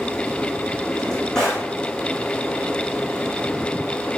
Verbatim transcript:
(no speech)